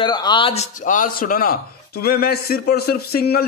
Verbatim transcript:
आज आज सुनो ना, तुम्हें मैं सिर्फ और सिर्फ सिंगल